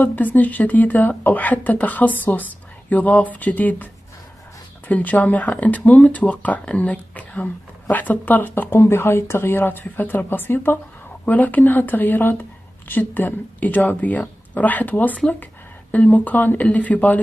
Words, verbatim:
بزنس جديدة أو حتى تخصص يضاف جديد في الجامعة، أنت مو متوقع أنك راح تضطر تقوم بهاي التغييرات في فترة بسيطة، ولكنها تغييرات جدا إيجابية راح توصلك للمكان اللي في بالك